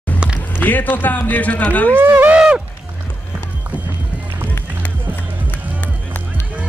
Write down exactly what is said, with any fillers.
Je to tam, dievčatá, dali ste to.